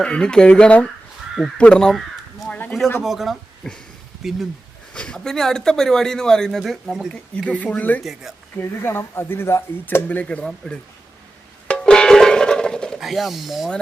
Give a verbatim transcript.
ഇനി കഴുകണം, ഉപ്പിടണം, കുരുവൊക്കെ പോക്കണം. പിന്നെ അപ്പൊ ഇനി അടുത്ത പരിപാടി എന്ന് പറയുന്നത് നമുക്ക് ഇത് ഫുള്ള് കഴുകണം. അതിനിതാ ഈ ചെമ്പിലേക്ക് ഇടണം. ഇട് മോനെ.